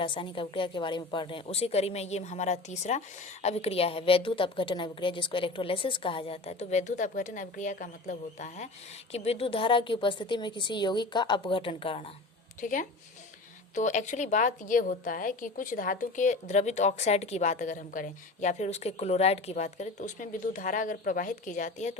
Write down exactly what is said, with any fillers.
रासायनिक अभिक्रिया के बारे में पढ़ रहे हैं। उसी कड़ी में ये हमारा तीसरा अभिक्रिया है वैद्युत अपघटन अभिक्रिया, जिसको इलेक्ट्रोलाइसिस कहा जाता है। तो वैद्युत अपघटन अभिक्रिया का मतलब होता है कि विद्युत धारा की उपस्थिति में किसी यौगिक का अपघटन करना। ठीक है, तो एक्चुअली बात ये होता है कि कुछ धातु के द्रवित ऑक्साइड की बात अगर हम करें या फिर उसके क्लोराइड की बात करें, तो उसमें विद्युत धारा अगर प्रवाहित की जाती है तो